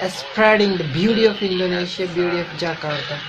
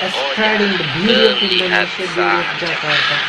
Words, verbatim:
spreading the beauty of Indonesia, beauty of Jakarta.